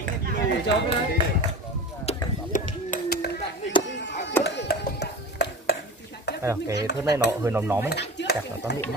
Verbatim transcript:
Cái thứ này nó hơi nóng nóng ấy, chắc là có miệng.